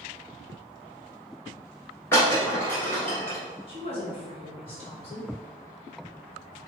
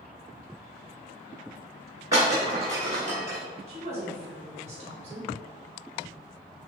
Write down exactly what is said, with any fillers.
She wasn't afraid of Miss Thompson.